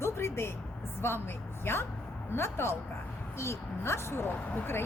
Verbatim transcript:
Добрий день! З вами я, Наталка, і наш урок в Україні.